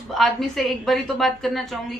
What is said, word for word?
आदमी से एक बारी तो बात करना चाहूंगी